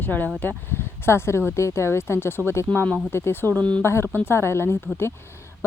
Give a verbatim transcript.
शाळा होत्या, सासरे होते त्यावेळेस त्यांच्यासोबत एक मामा होते, ते सोडून बाहेर पण चारायला नेत होते.